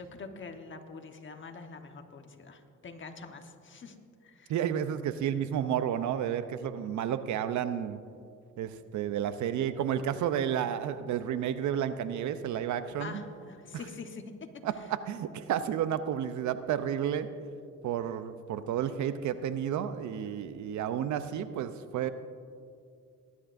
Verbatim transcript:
Yo creo que la publicidad mala es la mejor publicidad. Te engancha más. Sí, hay veces que sí, el mismo morbo, ¿no? De ver qué es lo malo que hablan este, de la serie. Como el caso de la, del remake de Blancanieves, el live action. Ah, sí, sí, sí. Que ha sido una publicidad terrible por, por todo el hate que ha tenido. Y, y aún así, pues fue